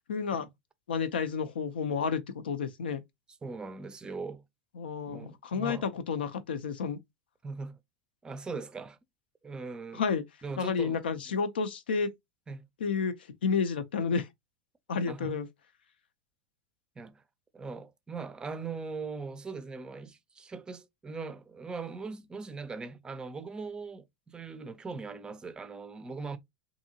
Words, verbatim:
風なマネタイズの方法もあるってことですね。そうなんですよ。ああ、もう、考えたまことなかったですね。そんあ、あ、そうですか。うーん、はい。でもちょっと、やはりなんか仕事してっはい。ていうイメージだったので、ありがとうございます。いや、あの、まあ、あの、そうですね、まあ、ひひょっとしの、まあ、もしもしなんかね、あの、僕もそういうの興味あります。あの、僕も